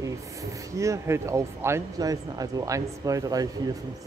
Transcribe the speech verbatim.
E vier hält auf allen Gleisen, also eins, zwei, drei, vier, fünf,